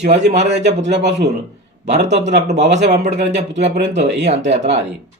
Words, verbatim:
शिवाजी महाराजांच्या पुतळ्यापासून भारतरत्न डॉक्टर बाबासाहेब आंबेडकरांच्या पुतळ्यापर्यंत ही अंत्ययात्रा आली.